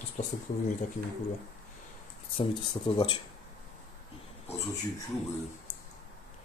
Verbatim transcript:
Z plastikowymi takimi, kurde. Co mi to chce to dać? Po co ci śruby?